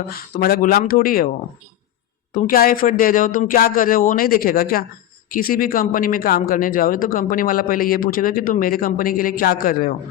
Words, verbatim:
तुम्हारा गुलाम थोड़ी है वो। तुम क्या एफर्ट दे रहे हो, तुम क्या कर रहे हो, वो नहीं देखेगा क्या? किसी भी कंपनी में काम करने जाओगे तो कंपनी वाला पहले ये पूछेगा कि तुम मेरे कंपनी के लिए क्या कर रहे हो।